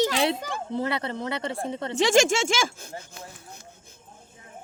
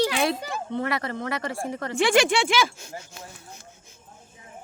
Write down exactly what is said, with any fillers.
মোড়া করে মোড়া করে সিন্ধি করে যে যে যে যে